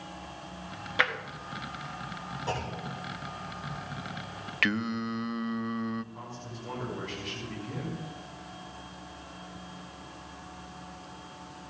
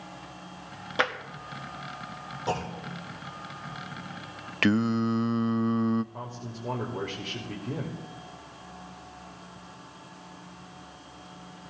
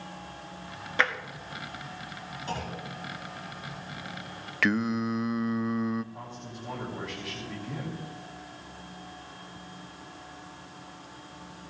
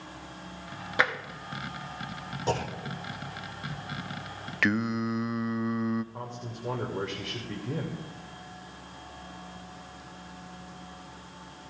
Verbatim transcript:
Do. Constance wondered where she should begin.